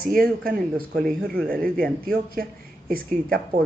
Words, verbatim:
Así educan en los colegios rurales de Antioquia, escrita por